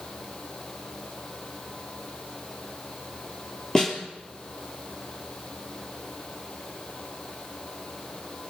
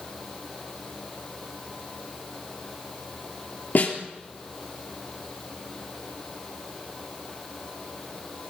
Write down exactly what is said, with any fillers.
(no speech)